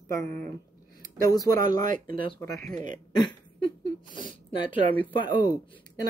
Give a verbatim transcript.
fine. That was what I liked, and that's what I had. Not trying to be fun. Oh, and